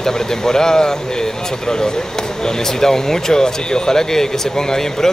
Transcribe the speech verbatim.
Esta pretemporada eh, nosotros lo, lo necesitamos mucho, así que ojalá que, que se ponga bien pronto.